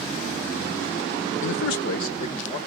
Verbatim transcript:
In the first place, it didn't want